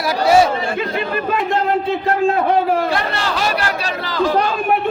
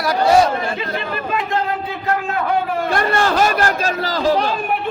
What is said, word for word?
करना होगा करना होगा करना होगा